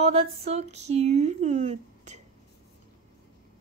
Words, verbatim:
Oh, that's so cute.